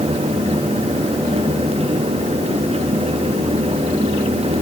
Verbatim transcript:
(no speech)